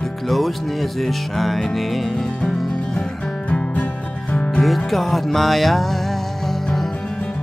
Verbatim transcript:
the closeness is shining. It caught my eye.